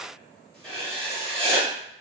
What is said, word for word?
(no speech)